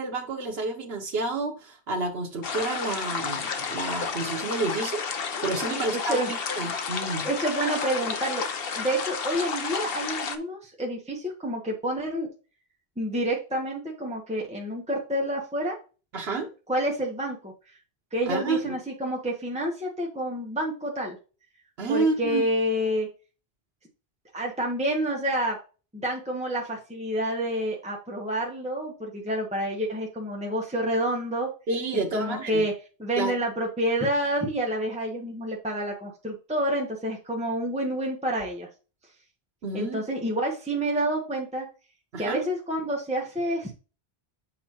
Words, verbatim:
el banco que les había financiado a la constructora la, la construcción del edificio, pero sí me parece que... Mm. Eso es bueno preguntarle. De hecho, hoy en día hay algunos edificios como que ponen directamente como que en un cartel afuera, ajá, cuál es el banco. Que ellos ah. dicen así como que finánciate con banco tal. Ah. Porque también, o sea, dan como la facilidad de aprobarlo, porque claro, para ellos es como un negocio redondo, sí, de como manera. Que venden claro. la propiedad y a la vez a ellos mismos le paga la constructora, entonces es como un win-win para ellos. Uh-huh. Entonces, igual sí me he dado cuenta que ajá. a veces cuando se hace